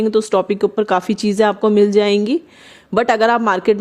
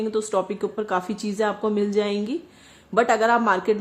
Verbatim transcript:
तो उस टॉपिक के ऊपर काफ़ी चीज़ें आपको मिल जाएंगी। बट अगर आप मार्केट